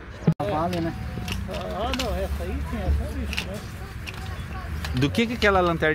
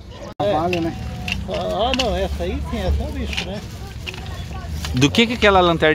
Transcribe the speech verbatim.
É. Vale, né? Ah, não, essa aí tem essa, é um bicho, né? Do que que aquela lanterna